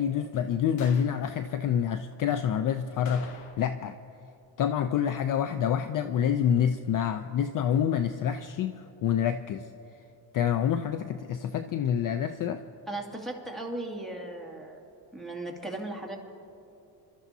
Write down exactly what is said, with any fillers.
يدوس يدوس بنزين على الاخر فاكر ان كده عشان العربيه تتحرك. لا طبعا كل حاجه واحده واحده، ولازم نسمع نسمع عموما ما نسرحش ونركز. تمام. عموما حضرتك استفدتي من الدرس ده؟ انا استفدت قوي من الكلام اللي حضرتك